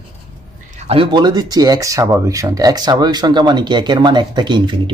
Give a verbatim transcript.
আমি বলে দিচ্ছি এক্স স্বাভাবিক সংখ্যা। এক্স স্বাভাবিক সংখ্যা মানে কি একের মান এক থেকে ইনফিনিটি